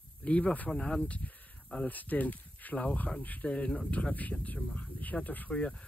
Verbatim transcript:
lieber von Hand, als den Schlauch anstellen und Tröpfchen zu machen. Ich hatte früher